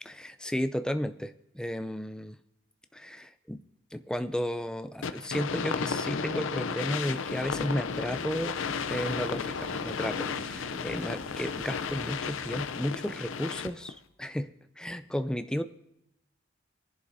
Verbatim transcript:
Sí, totalmente. Em, cuando ah, siento yo que sí tengo el problema de que a veces me atrapo en la lógica, me atrapo. Eh, ma- que gasto mucho tiempo, muchos recursos cognitivos